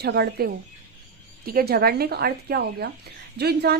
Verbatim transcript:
झगड़ते हो, ठीक है। झगड़ने का अर्थ क्या हो गया, जो इंसान